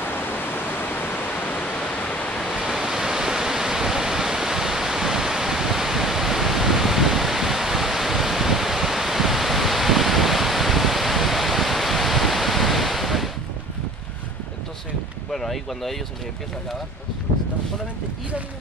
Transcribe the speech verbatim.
Entonces, bueno, ahí cuando a ellos se les empieza a acabar, pues, solamente ir a